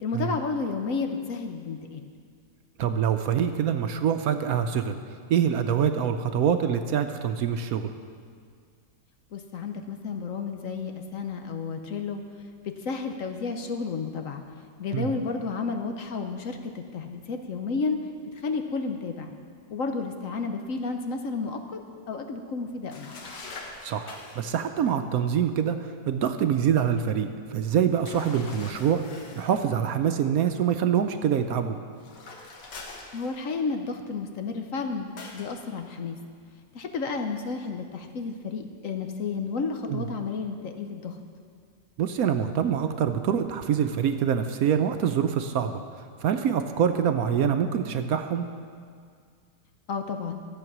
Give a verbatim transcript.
المتابعة إمم. برضه اليومية بتسهل الانتقال. طب لو فريق كده المشروع فجأة صغر، إيه الأدوات أو الخطوات اللي تساعد في تنظيم الشغل؟ بص عندك مثلا برامج زي أسانا أو تريلو بتسهل توزيع الشغل والمتابعة. إمم. جداول برضو عمل واضحة ومشاركة التحديثات يوميا بتخلي الكل متابع. وبرضو الاستعانة بفريلانس مثلا مؤقت أوقات بتكون مفيدة أوي. صح، بس حتى مع التنظيم كده الضغط بيزيد على الفريق، فإزاي بقى صاحب المشروع يحافظ على حماس الناس وما يخليهمش كده يتعبوا؟ هو الحقيقة إن الضغط المستمر فعلا بيأثر على الحماس. تحب بقى نصايح لتحفيز الفريق نفسيا ولا خطوات إمم. عملية لتقليل الضغط؟ بصي أنا مهتم أكتر بطرق تحفيز الفريق كده نفسيا وقت الظروف الصعبة، فهل في أفكار كده معينة ممكن تشجعهم؟ اه طبعا.